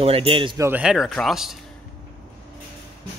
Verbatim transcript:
So what I did is build a header across.